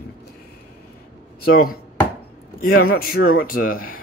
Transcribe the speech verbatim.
So, yeah, I'm not sure what to